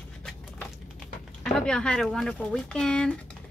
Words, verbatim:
I hope y'all had a wonderful weekend.